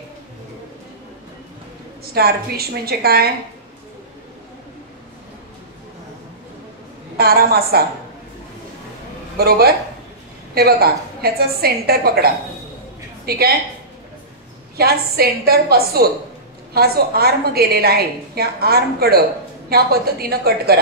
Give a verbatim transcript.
Starfish म्हणजे काय? तारा मासा, बरोबर. हे बघा, ह्याचा सेंटर पकडा, ठीक आहे. ह्या सेंटर पासून हा जो आर्म गेलेला आहे, ह्या आर्म कडं ह्या पद्धतीनं कट करा.